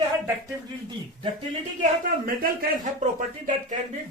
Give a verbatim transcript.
है ductility. Ductility क्या होता है? Metal can have property that can be